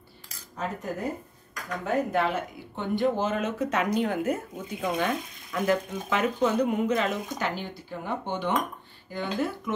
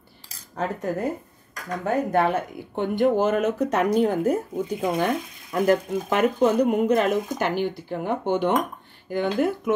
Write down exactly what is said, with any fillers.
அடுத்தது நம்ம இந்த அள கொஞ்சம் ஓரளவுக்கு தண்ணி வந்து ஊற்றிக்கோங்க. அந்த பருப்பு வந்து முங்குற அளவுக்கு தண்ணி ஊற்றிக்கோங்க போதும். இதை வந்து க்ளோ